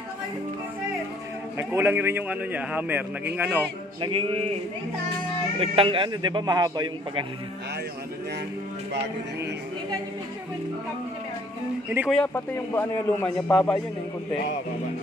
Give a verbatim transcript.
Nagkulang rin yung ano niya, hammer. Naging ano, naging rectangle, ano, di ba mahaba yung pag ano niya? Ah, yung ano niya, yung bago niya. Hmm. Hindi kuya, pati yung ano yung luma niya, paba yun eh, kunti. Oo, paba.